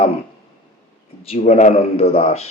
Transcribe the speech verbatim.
Jibanananda Das.